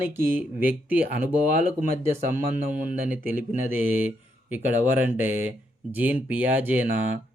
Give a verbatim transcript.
దానికి వ్యక్తి అనుభవాలకు మధ్య సంబంధం ఉందని తెలిపినదే ఇక్కడ ఎవరంటే జీన్ పియాజేనా